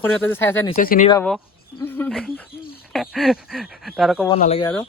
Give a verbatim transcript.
খুৰীহঁতে যে চাই আছে নিশ্চয় চিনি পাব তাৰ ক'ব নালাগে আৰু